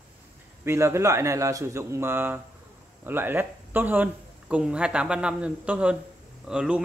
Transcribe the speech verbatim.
Vì là cái loại này là sử dụng uh, loại led tốt hơn, cùng hai tám ba năm tốt hơn. Uh, Lumen